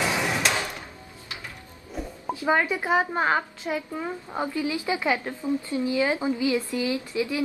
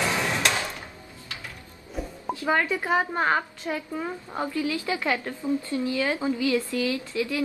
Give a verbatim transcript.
Ich wollte gerade mal abchecken, ob die Lichterkette funktioniert. Und wie ihr seht, seht ihr